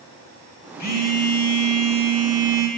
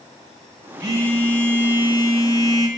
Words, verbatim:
(no speech)